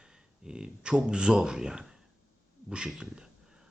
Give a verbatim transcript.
Çok zor yani bu şekilde.